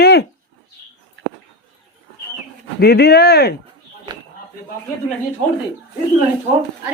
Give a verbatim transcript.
दीदी रे बाप ये दुल्हन छोड़ दे, ये दुल्हन छोड़।